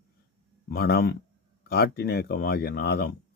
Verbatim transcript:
மனம், காற்றினேக்கமாகிய நாதம்